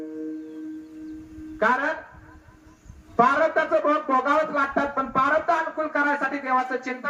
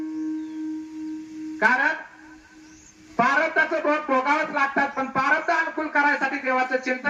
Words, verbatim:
कारण प्रारब्धाचं भोग भोगावंच लागतात, पण प्रारब्ध अनुकूल करायसाठी देवाचं चिंतन